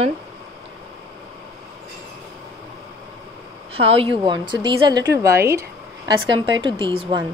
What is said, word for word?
how you want. So these are little wide as compared to these ones.